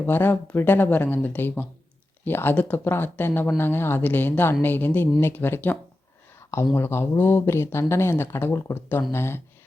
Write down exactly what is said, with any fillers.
வர விடலை பாருங்க அந்த தெய்வம். அதுக்கப்புறம் அத்தை என்ன பண்ணாங்க, அதுலேருந்து அன்னையிலேருந்து இன்னைக்கு வரைக்கும் அவங்களுக்கு அவ்வளோ பெரிய தண்டனை அந்த கடவுள் கொடுத்தோன்னே